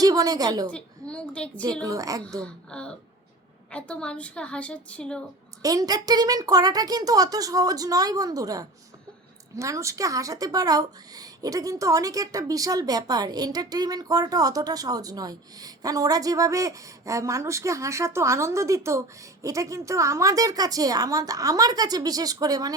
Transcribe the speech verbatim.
জীবনে গেল, মুখ দেখছিল একদম, এত মানুষকে হাসাচ্ছিল। এন্টারটেইনমেন্ট করাটা কিন্তু অত সহজ নয় বন্ধুরা, মানুষকে হাসাতে পারাও এটা কিন্তু অনেক একটা বিশাল ব্যাপার। এন্টারটেইনমেন্ট করাটা অতটা সহজ নয়, কারণ ওরা যেভাবে মানুষকে হাসাতো, আনন্দ দিত, এটা কিন্তু আমাদের কাছে আমার আমার কাছে বিশেষ করে মানে